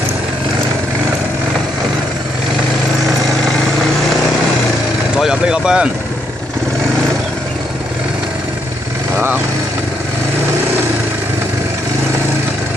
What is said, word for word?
再入呢個泵，係啦。